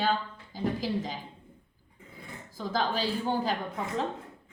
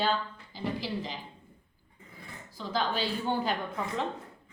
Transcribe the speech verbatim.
there and a pin there. So that way you won't have a problem